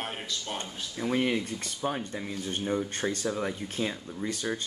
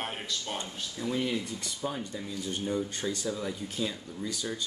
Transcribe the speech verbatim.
Expunged. And when you expunge, that means there's no trace of it, like you can't research